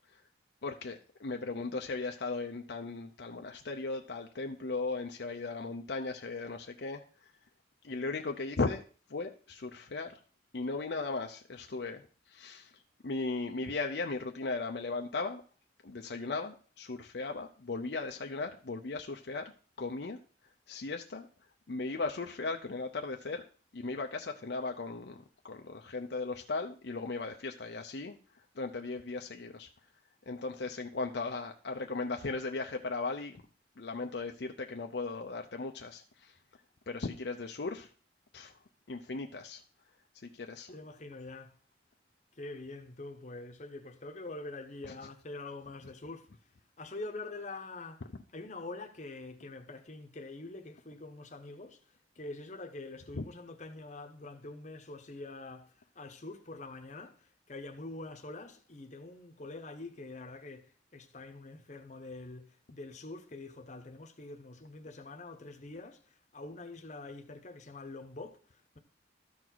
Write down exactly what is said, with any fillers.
Porque me preguntó si había estado en tan, tal monasterio, tal templo, en si había ido a la montaña, si había ido a no sé qué. Y lo único que hice fue surfear y no vi nada más. Estuve... Mi, mi día a día, mi rutina era, me levantaba, desayunaba, surfeaba, volvía a desayunar, volvía a surfear, comía, siesta, me iba a surfear con el atardecer y me iba a casa, cenaba con, con la gente del hostal y luego me iba de fiesta y así durante diez días seguidos. Entonces, en cuanto a, a recomendaciones de viaje para Bali, lamento decirte que no puedo darte muchas. Pero si quieres de surf, pff, infinitas, si quieres. Me imagino ya. Qué bien tú, pues oye, pues tengo que volver allí a hacer algo más de surf. ¿Has oído hablar de la...? Hay una ola que, que me pareció increíble, que fui con unos amigos, que si es verdad que le estuvimos dando caña durante un mes o así a, al surf por la mañana, que había muy buenas olas, y tengo un colega allí que la verdad que está en un enfermo del, del surf, que dijo tal, tenemos que irnos un fin de semana o tres días a una isla ahí cerca que se llama Lombok.